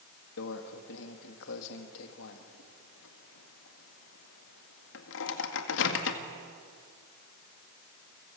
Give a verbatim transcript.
Door opening and closing, take one.